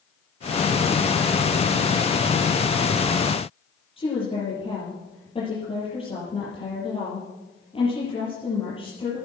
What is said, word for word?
She was very pale, but declared herself not tired at all, and she dressed and marched sturdily.